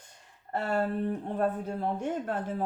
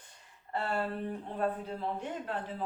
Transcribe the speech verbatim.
Euh, on va vous demander ben, de